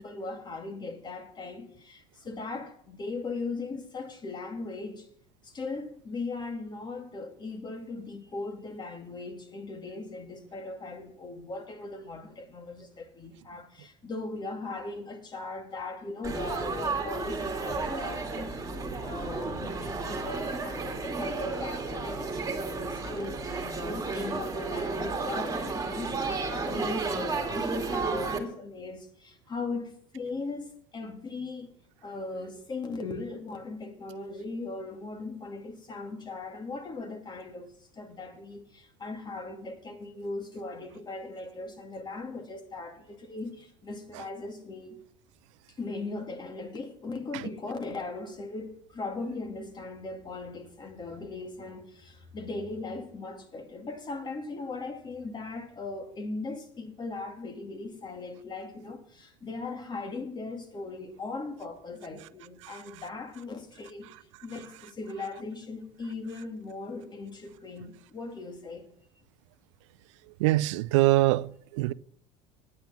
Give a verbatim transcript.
who are having at that time, so that they were using such language. Still we are not uh, able to decode the language in today's day, despite of having oh, whatever the modern technologies that we have. Though we are having a chart that you know uh, tells us the direction uh, in such a way that uh, uh, the children uh, are amazed. We uh, even I'm always amazed how it fails every uh, single modern technology or modern phonetic sound chart and whatever the kind of stuff that we are having that can be used to identify the letters and the languages that literally mesmerizes me many of the time. Like if we could decode it, I would say we probably understand their politics and the beliefs and the daily life much better. But sometimes you know what I feel, that uh, indian people are very very silent, like you know they are hiding their story on purpose, I feel, and that mystery makes the civilization even more intriguing. What do you say? Yes, the